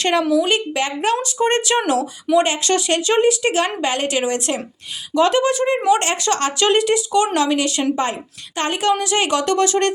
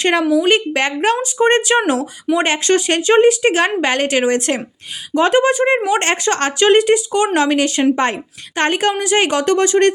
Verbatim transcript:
সেরা মৌলিক ব্যাকগ্রাউন্ড স্কোরের জন্য মোট একশো ছেচল্লিশটি গান ব্যালেটে রয়েছে। গত বছরের মোট একশো আটচল্লিশটি স্কোর নমিনেশন পায়। তালিকা অনুযায়ী গত বছরের